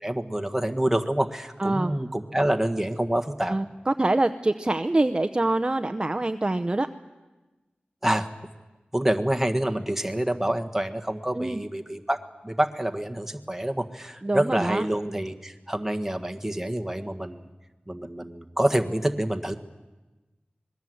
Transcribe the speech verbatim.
để một người nào có thể nuôi được, đúng hông? Ờ. Cũng cũng khá là đơn giản, không quá phức tạp. Ờ, có thể là triệt sản đi để cho nó đảm bảo an toàn nữa đó. À, vấn đề cũng khá hay, tức là mình triệt sản để đảm bảo an toàn nó không có Ừm. bị bị bị bắt bị bắt hay là bị ảnh hưởng sức khỏe, đúng hông? Đúng Rất rồi là hay đó. luôn, thì hôm nay nhờ bạn chia sẻ như vậy mà mình mình mình mình có thêm một kiến thức để mình thử